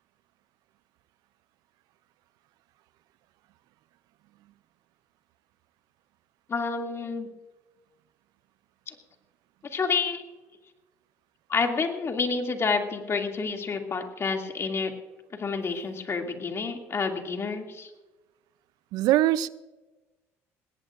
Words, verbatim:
Um, Actually, I've been meaning to dive deeper into history podcasts. Any recommendations for beginning uh, beginners? There's